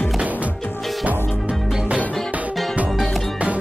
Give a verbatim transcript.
(no speech)